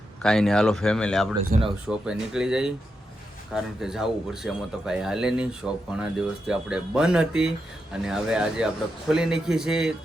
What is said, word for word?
કાંઈ નહીં, હાલો ફેમિલી આપણે છે ને શોપે નીકળી જઈએ, કારણ કે જવું પડશે. એમાં તો કાંઈ હાલે નહીં. શોપ ઘણા દિવસથી આપણે બંધ હતી અને હવે આજે આપણે ખોલી નાખી છે.